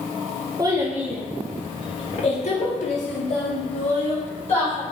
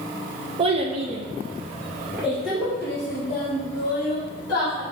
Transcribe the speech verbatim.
Hola, miren, estamos presentando a los pájaros.